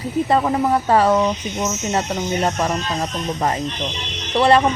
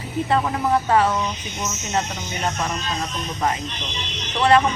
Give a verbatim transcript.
Nakikita ko ng mga tao, siguro tinatanong nila parang tanga tong babaeng to. So wala akong